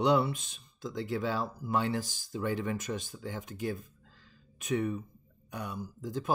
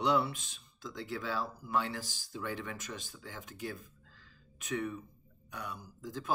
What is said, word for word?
loans that they give out minus the rate of interest that they have to give to um, the deposit.